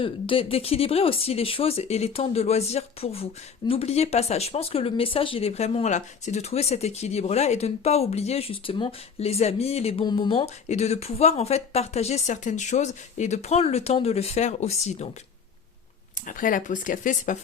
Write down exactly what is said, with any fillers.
d'équilibrer aussi les choses et les temps de loisirs pour vous. N'oubliez pas ça. Je pense que le message, il est vraiment là. C'est de trouver cet équilibre-là et de ne pas oublier justement les amis, les bons moments et de, de pouvoir en fait partager certaines choses et de prendre le temps de le faire aussi. Donc, après la pause café, c'est pas